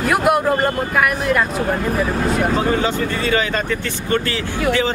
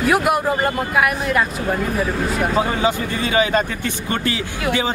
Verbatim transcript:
यो गौरवलाई म कायमै राख्छु भन्ने मेरो विश्वास। लक्ष्मी दिदी र यता तेत्तीस कोटी